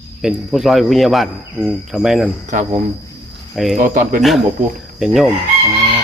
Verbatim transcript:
เป็นผู้ซอยผู้ใหญ่บ้านสมัยนั้นครับผมไอ้ตอนเป็นโยมบ่ปู่เป็นโยม